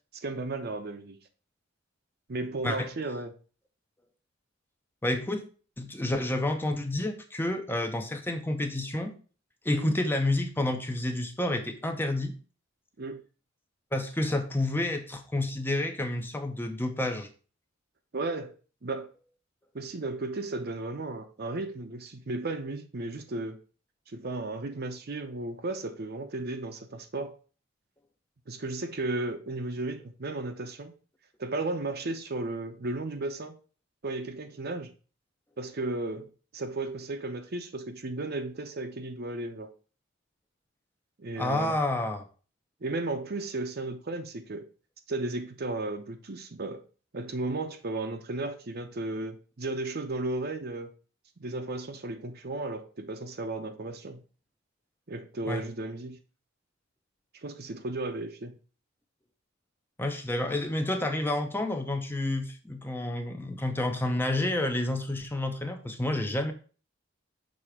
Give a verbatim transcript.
C'est quand même pas mal d'avoir deux musiques. Mais pour Ouais. mentir, ouais. Bah écoute, j'a- j'avais entendu dire que euh, dans certaines compétitions, écouter de la musique pendant que tu faisais du sport était interdit Mm. parce que ça pouvait être considéré comme une sorte de dopage. Ouais, bah aussi d'un côté, ça te donne vraiment un, un rythme. Donc si tu mets pas une musique, mais juste, euh, je sais pas, un rythme à suivre ou quoi, ça peut vraiment t'aider dans certains sports. Parce que je sais que au niveau du rythme, même en natation, t'as pas le droit de marcher sur le, le long du bassin quand il y a quelqu'un qui nage, parce que ça pourrait être considéré comme la triche, parce que tu lui donnes la vitesse à laquelle il doit aller, genre. Et, euh, Ah! et même en plus, il y a aussi un autre problème, c'est que si tu as des écouteurs euh, Bluetooth, bah, à tout moment, tu peux avoir un entraîneur qui vient te dire des choses dans l'oreille, euh, des informations sur les concurrents, alors que t'es pas censé avoir d'informations, et que tu aurais Ouais. juste de la musique. Je pense que c'est trop dur à vérifier. Ouais, je suis d'accord. Et- Mais toi, tu arrives à entendre quand tu quand, quand tu es en train de nager euh, les instructions de l'entraîneur? Parce que moi, j'ai jamais.